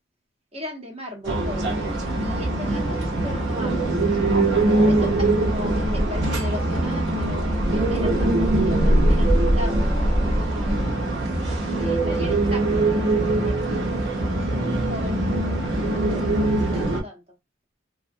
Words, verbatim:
Eran de mármol todos. Y ese marco súper mojado. Eso está como, viste, parece erosionado, pero eran construidos, eran estados, eh, tenían intactos, digamos. Y eso me gustó tanto.